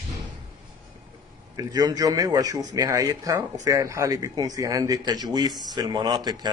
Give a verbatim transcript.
الجمجمة واشوف نهايتها، وفي هاي الحالة بيكون في عندي تجويف في المناطق